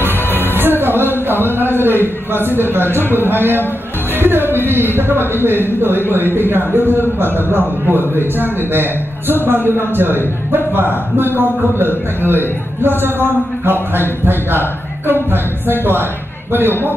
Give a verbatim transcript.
Xin cảm ơn, cảm ơn hai gia đình và xin được chúc mừng hai em. Kính thưa quý vị, tất cả các bạn kính mến, đối với tình cảm yêu thương và tấm lòng của người cha người mẹ suốt bao nhiêu năm trời vất vả nuôi con khôn lớn thành người, lo cho con học hành thành đạt, công thành danh toại, và điều mong